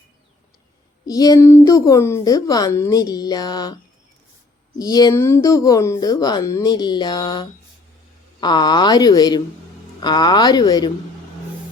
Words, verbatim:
എന്തുകൊണ്ട് വന്നില്ല? എന്തുകൊണ്ട് വന്നില്ല? ആര് വരും? ആര് വരും?